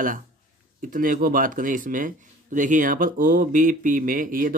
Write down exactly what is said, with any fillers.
इतने को बात करें इसमें तो देखिए यहाँ पर ओ बी पी में ये